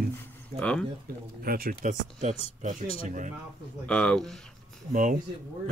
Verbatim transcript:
Um, Patrick, that's that's Patrick's team, right? Uh, Mo.